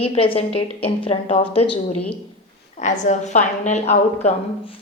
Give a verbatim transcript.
be presented in front of the jury as a final outcome